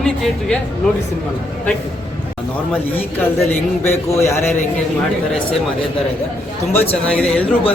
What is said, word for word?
ಥಿಯೇಟರ್ಗೆ ನೋಡಿ cinema. Thank you. Normal ಈ ಕಾಲದಲ್ಲಿ ಹೆಂಗ್ ಬೇಕು ಯಾರ್ಯಾರು ಹೆಂಗೆ ಹೆಂಗೆ ಮಾಡ್ತಾರೆ ಸೇಮ್ ಅದೇ ಥರ ಇದೆ. ತುಂಬ ಚೆನ್ನಾಗಿದೆ. ಎಲ್ಲರೂ